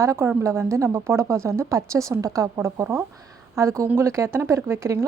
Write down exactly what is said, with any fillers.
காரக்குழம்புல வந்து நம்ம போட போகிறது வந்து பச்சை சுண்டைக்காய் போட போகிறோம். அதுக்கு உங்களுக்கு எத்தனை பேருக்கு வைக்கிறீங்களோ